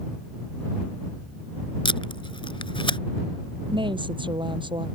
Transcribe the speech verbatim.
Nay, said Sir Launcelot,